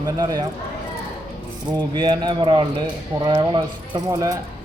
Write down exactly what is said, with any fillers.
പിന്നെ അറിയാം Ruby and emerald കുറേ വളരെ ഇഷ്ടംപോലെ